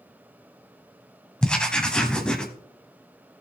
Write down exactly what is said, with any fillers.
(no speech)